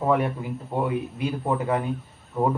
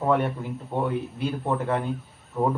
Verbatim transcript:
వాళ్ళ యొక్క ఇంటి పో వీధి పూట కానీ రోడ్డు